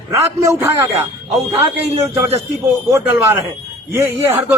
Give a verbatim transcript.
रात में उठाया गया और उठा के इन लोग जबरदस्ती वोट डलवा रहे हैं। ये ये हर